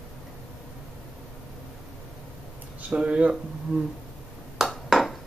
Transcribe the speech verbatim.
So yeah. Mm-hmm.